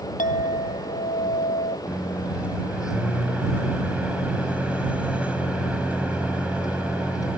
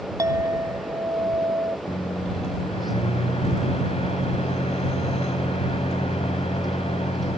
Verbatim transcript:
(no speech)